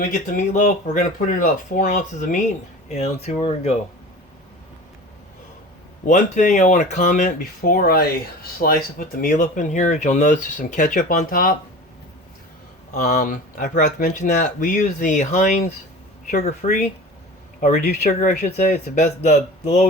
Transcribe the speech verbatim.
We get the meatloaf. We're going to put in about four ounces of meat, and let's see where we go. One thing I want to comment before I slice and put the meatloaf in here is you'll notice there's some ketchup on top. Um, I forgot to mention that. We use the Heinz sugar-free, or reduced sugar I should say. It's the best, the, the low